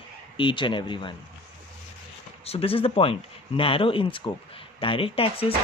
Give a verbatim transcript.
each and every one. So this is the point. Narrow in scope. Direct taxes